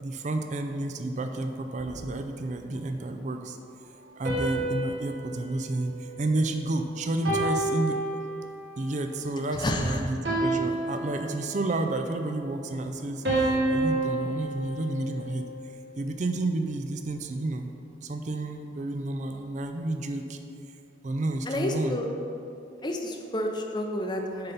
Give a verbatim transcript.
the front end links to the back end properly so that everything that's being entered works. And then in my AirPods, I'm just hearing, and then she go, shut him twice in the. You get, so that's my guilty pleasure. And like, it will be so loud that if anybody walks in and says, are you done? I'm not even here, just be nodding my head. They'll be thinking maybe he's listening to, you know, something very normal, like maybe Drake. But no, it's And I used Cameroon. to, I used to struggle struggle with that when I